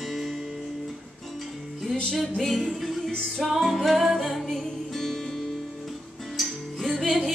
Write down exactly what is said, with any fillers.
You should be stronger than me. You've been